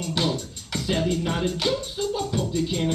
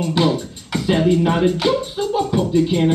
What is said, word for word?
broke. Sadly not a joke, so I poked a can of